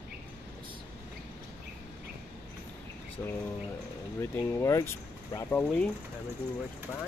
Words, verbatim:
So everything works properly, everything works fine.